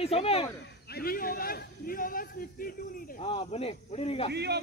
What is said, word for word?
समय three overs fifty-two needed. हाँ बने बड़ी रिंगा